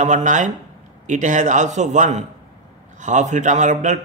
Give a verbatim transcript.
Number nine, it has also one half liter amyloid